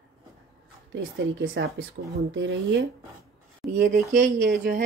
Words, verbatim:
तो इस तरीके से आप इसको भूनते रहिए। ये देखिए, ये जो है